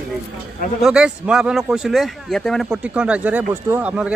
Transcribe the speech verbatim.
তো গাইজ মই আপোনালোকক কৈছিলোৱে ইয়াতে মানে প্ৰতিখন ৰাজ্যৰে বস্তু আপোনালোকে